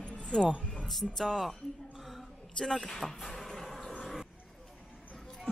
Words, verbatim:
우와 진짜 진하겠다.